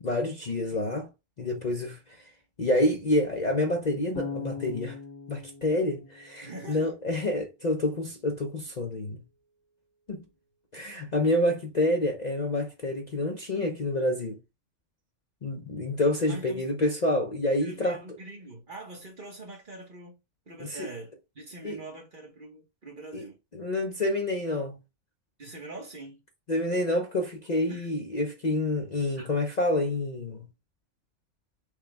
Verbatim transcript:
vários dias lá. E depois eu... E aí, e a minha bateria, não, a bateria, bactéria, não, é, eu tô com, eu tô com sono ainda. A minha bactéria era uma bactéria que não tinha aqui no Brasil. Então, ou seja, Ah, então peguei do pessoal. E aí você veio do tratou. gringo. Ah, você trouxe a bactéria pro, pro, Bra- Se, é, disseminou a e, bactéria pro, pro e Brasil. não disseminei, não. Disseminou sim. Disseminei não, porque eu fiquei. Eu fiquei em, em- como é que fala? Em,